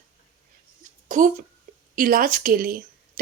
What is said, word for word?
खूप इलाज केले.